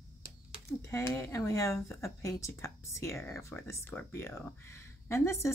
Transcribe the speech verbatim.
Okay, and we have a Page of Cups here for the Scorpio. And this is